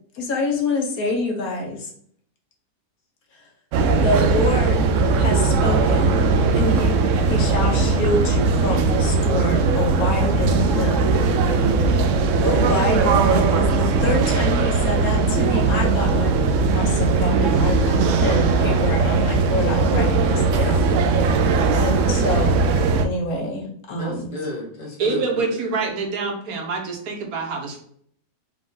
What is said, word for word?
So I just want to say to you guys, the Lord has spoken, and he, he shall shield you from the storm of violence. The third time he said that to me, I got muscle up in my paper, and I thought I was writing this down. So anyway, um, that's good. That's good. Even with you writing it down, Pam, I just think about how this